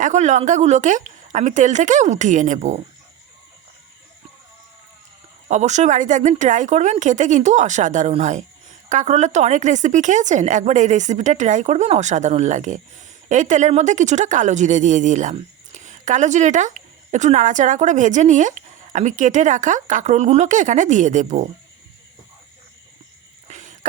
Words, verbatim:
এখন লঙ্কাগুলোকে আমি তেল থেকে উঠিয়ে নেব। অবশ্যই বাড়িতে একদিন ট্রাই করবেন, খেতে কিন্তু অসাধারণ হয়। কাঁকরোলের তো অনেক রেসিপি খেয়েছেন, একবার এই রেসিপিটা ট্রাই করবেন, অসাধারণ লাগে। এই তেলের মধ্যে কিছুটা কালো জিরে দিয়ে দিলাম। কালো জিরেটা একটু নাড়াচাড়া করে ভেজে নিয়ে আমি কেটে রাখা কাঁকরোলগুলোকে এখানে দিয়ে দেব।